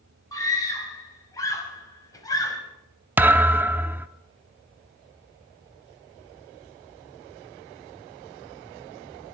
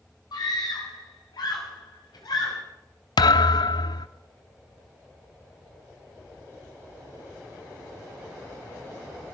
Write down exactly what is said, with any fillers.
(no speech)